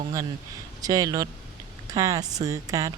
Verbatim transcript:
เงินช่วยลดค่าซื้อก๊าซ